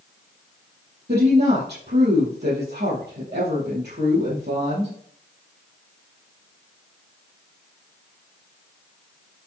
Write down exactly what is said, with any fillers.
Could he not prove that his heart had ever been true and fond?